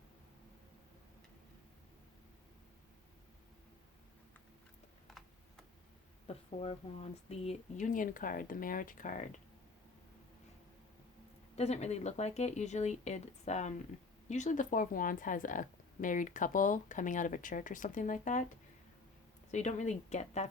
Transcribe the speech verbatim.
The Four of Wands, the union card, the marriage card. Doesn't really look like it. Usually it's, um, usually the Four of Wands has a married couple coming out of a church or something like that. So you don't really get that